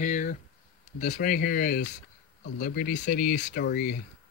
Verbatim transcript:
here. This right here is a Liberty City story